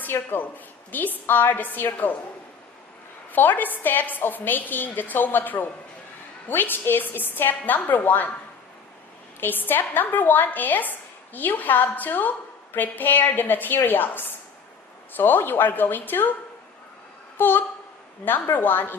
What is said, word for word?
circle. These are the circle. For the steps of making the thaumatrope, which is step number one. Okay, step number one is you have to prepare the materials. So you are going to put number one in